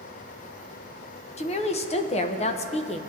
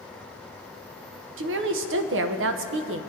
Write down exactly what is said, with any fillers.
She merely stood there without speaking,